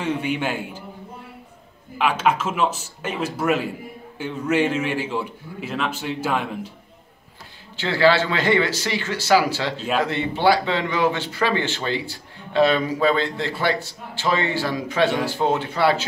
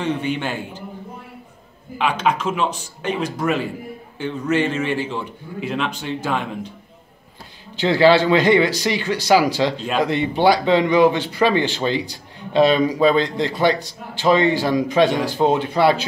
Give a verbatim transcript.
Move he made, I, I could not, it was brilliant. It was really, really good. He's an absolute diamond. Cheers guys, and we're here at Secret Santa yeah. at the Blackburn Rovers Premier Suite, um, where we, they collect toys and presents yeah. for deprived children.